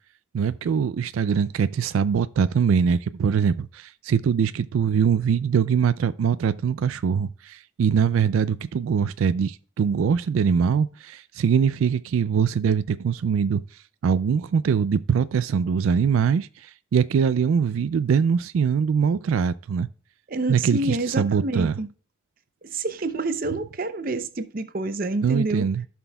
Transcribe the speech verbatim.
Não é porque o Instagram quer te sabotar também, né? Que, por exemplo, se tu diz que tu viu um vídeo de alguém matra- maltratando um cachorro e, na verdade, o que tu gosta é de... Tu gosta de animal, significa que você deve ter consumido algum conteúdo de proteção dos animais e aquele ali é um vídeo denunciando o maltrato, né? É, Não é que ele sim, quis é te sabotar. exatamente. Sim, mas eu não quero ver esse tipo de coisa, Não entendeu? entendo.